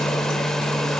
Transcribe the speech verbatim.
(no speech)